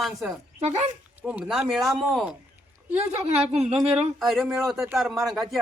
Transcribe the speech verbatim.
ચોકન કુંભના મેળામાં એ ચોકન કુંભનો મેળો અરે મેળો તો તાર મારા ગાંઠિયા